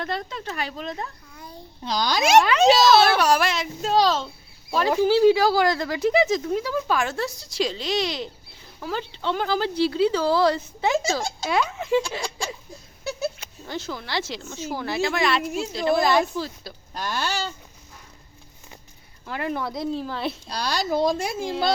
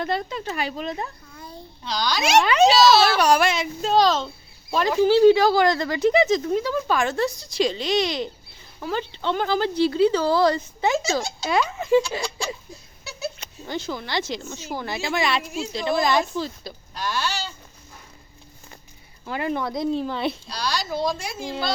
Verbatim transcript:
দাও তো একটু হাই বলে দাও। আরে আমার বাবা একদম পরে তুমি ভিডিও করে দেবে ঠিক আছে? তুমি তো আমার পারদর্শী ছেলে, আমার আমার আমার জিগরি দোস্ত, তাই তো? হ্যাঁ আমার সোনা ছেলে, আমার সোনা, এটা আমার রাজপুত্র, এটা আমার রাজপুত্র। হ্যাঁ আমার নদের নিমাই। হ্যাঁ নদের নিমাই।